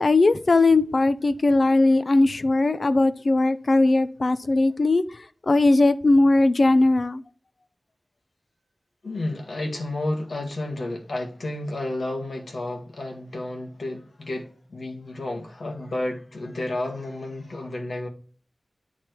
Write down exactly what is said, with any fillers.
Are you feeling particularly unsure about your career path lately, or is it more general? Mm, it's more uh, general. I think I love my job. Uh, don't uh, get me wrong, uh, but there are moments when I